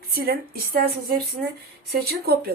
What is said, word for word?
silin. İsterseniz hepsini seçin, kopyalayın.